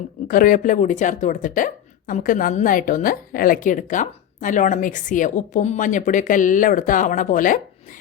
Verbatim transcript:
കറിവേപ്പില കൂടി ചേർത്ത് കൊടുത്തിട്ട് നമുക്ക് നന്നായിട്ടൊന്ന് ഇളക്കിയെടുക്കാം. നല്ലോണം മിക്സ് ചെയ്യുക. ഉപ്പും മഞ്ഞൾപ്പൊടിയൊക്കെ എല്ലാം എടുത്ത് ആവണ പോലെ